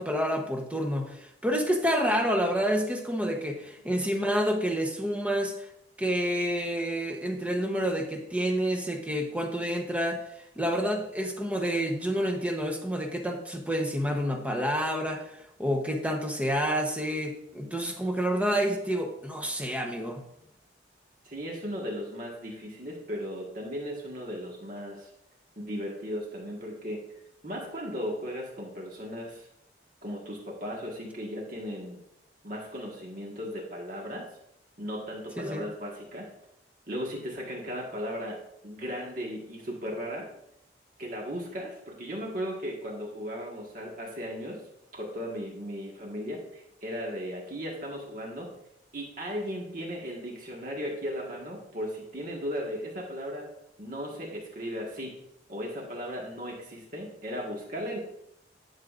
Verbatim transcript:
palabra por turno. Pero es que está raro, la verdad es que es como de que encimado, que le sumas, que entre el número de que tienes, de que cuánto entra. La verdad es como de, yo no lo entiendo, es como de qué tanto se puede encimar una palabra o qué tanto se hace. Entonces como que la verdad ahí digo, no sé, amigo. Sí, es uno de los más difíciles, pero también es uno de los más divertidos también, porque más cuando juegas con personas como tus papás o así que ya tienen más conocimientos de palabras, no tanto sí, palabras sí. básicas, luego sí te sacan cada palabra grande y súper rara, que la buscas, porque yo me acuerdo que cuando jugábamos hace años con toda mi, mi familia, era de aquí ya estamos jugando y alguien tiene el diccionario aquí a la mano por si tienen duda de esa palabra no se escribe así o esa palabra no existe, era buscarla